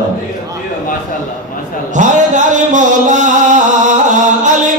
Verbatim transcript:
माशाअल्लाह माशाअल्लाह। हाय मौला